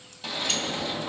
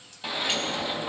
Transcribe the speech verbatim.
(no speech)